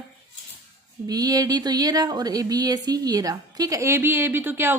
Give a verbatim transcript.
B A D तो ये रहा और ए बी ए सी ये रहा, ठीक है। ए बी ए बी तो क्या